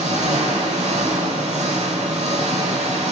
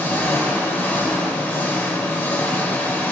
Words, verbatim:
(no speech)